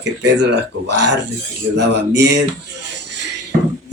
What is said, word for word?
que Pedro era cobarde, que le daba miedo.